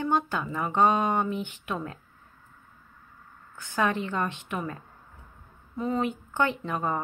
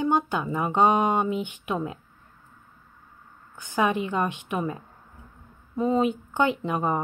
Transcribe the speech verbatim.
また長編み一目、鎖が一目、もう一回長